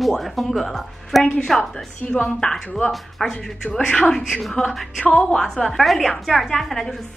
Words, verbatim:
我的风格了。Frankie Shop 的西装打折，而且是折上折，超划算。反正两件加起来就是